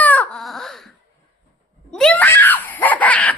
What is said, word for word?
Di ba?